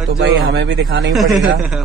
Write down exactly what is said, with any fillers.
तो भाई हमें भी दिखाना ही पड़ेगा।